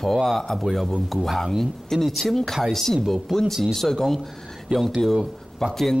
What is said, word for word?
鋪啊也袂曉問舊行，因為簽開始無本錢，所以講用到北京